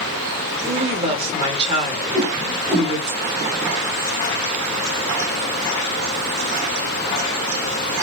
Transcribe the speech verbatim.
Leave us, my child.